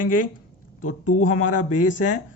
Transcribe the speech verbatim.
तो टू हमारा बेस है